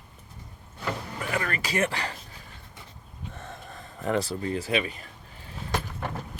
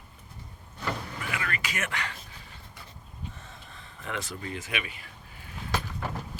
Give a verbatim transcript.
battery kit. That S O B is heavy.